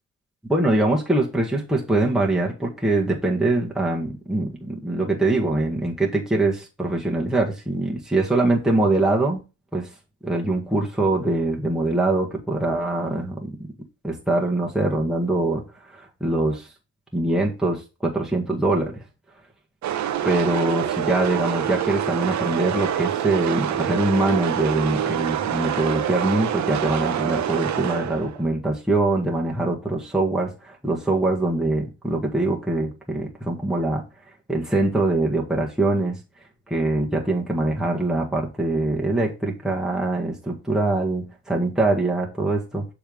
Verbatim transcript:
Bueno, digamos que los precios pues pueden variar porque depende, am, mm, lo que te digo, en, en qué te quieres profesionalizar. Si, si es solamente modelado, pues hay un curso de, de modelado que podrá um, estar, no sé, rondando los quinientos cuatrocientos dólares. Pero si ya, digamos, ya quieres también aprender lo que es el, hacer un manager en, en- en metodología Lean, pues ya te van a enseñar todo el tema de la documentación, de manejar otros softwares, los softwares donde, lo que te digo, que, que- que son como la, el centro de, de operaciones, que ya tienen que manejar la parte eléctrica, estructural, sanitaria, todo esto.